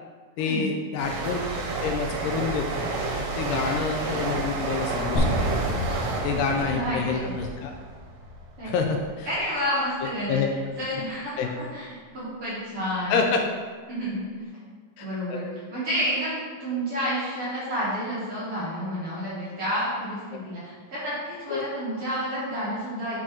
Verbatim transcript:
ते आठवण प्रेमाचं करून देतं. ते गाणं तर मग मी तुम्हाला सांगू शकत नाही. ते गाणं ऐकलं गेल्यानंतर का अरे वाह! मस्त झालं. चल खूपच छान. बरोबर. म्हणजे एकदम तुमच्या आयुष्याला साजेल असं गाणं म्हणावं लागेल त्या परिस्थितीला. तर नक्कीच मला तुमच्या आवाजात गाणं सुद्धा ऐक